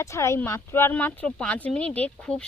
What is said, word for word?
ছাড়াই মাত্র আর মাত্র পাঁচ মিনিটে খুব